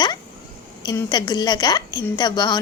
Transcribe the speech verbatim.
ఎంత గుల్లగా ఎంత బాగుంది.